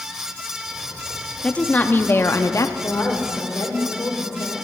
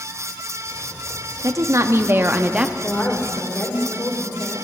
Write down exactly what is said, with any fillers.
That does not mean they are unadaptable.